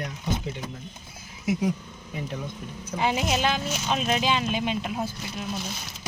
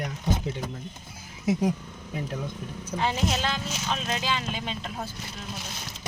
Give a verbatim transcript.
हॉस्पिटलमध्ये mental hospital. आणि ह्याला आम्ही ऑलरेडी आणले मेंटल हॉस्पिटलमधून.